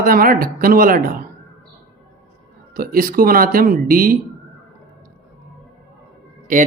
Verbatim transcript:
आता है हमारा ढक्कन वाला डा, तो इसको बनाते हम डी